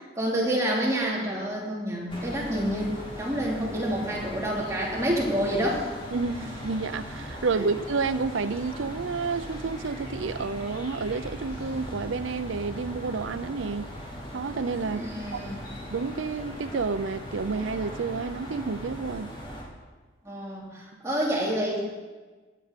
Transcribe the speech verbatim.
Còn từ khi làm ở nhà, trời ơi, công nhận cái đất nhiều nha, trống lên không chỉ là một hai bộ đâu mà cả mấy chục bộ gì đó. Ừ, dạ. Rồi buổi trưa em cũng phải đi xuống xuống, xuống siêu thị thị ở ở dưới chỗ chung cư của bên em để đi mua đồ ăn nữa nè. Đó, cho nên là đúng cái cái giờ mà kiểu mười hai giờ trưa ấy, nó kinh khủng khiếp luôn. Ờ, ơ vậy thì